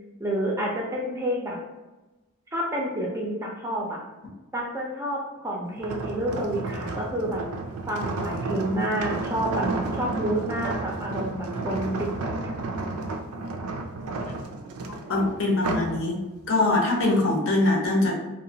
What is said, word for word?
หรืออาจจะเป็นเพลงแบบถ้าเป็นศิลปินที่ตักชอบอะตักจะชอบของเพลง Taylor Swift ค่ะก็คือแบบฟังหลายเพลงมากชอบแบบชอบมูดมากแบบอารมณ์แบบโรแมนติกเป็นประมาณนี้ก็ถ้าเป็นของเติ้ลนะเติ้ลจะ